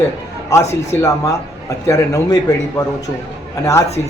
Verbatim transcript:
આ સિલસિલામાં અત્યારે નવમી પેઢી પર છું અને આ